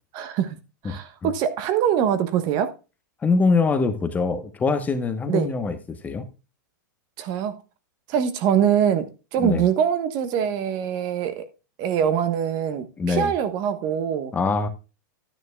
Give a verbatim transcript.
음, 음. 혹시 한국 영화도 보세요? 한국 영화도 보죠. 좋아하시는 한국 네. 영화 있으세요? 저요? 사실 저는 좀 네. 무거운 주제의 영화는 네. 피하려고 하고, 아,